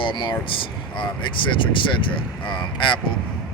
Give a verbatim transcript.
Walmarts, um, et cetera, et cetera. Um, Apple.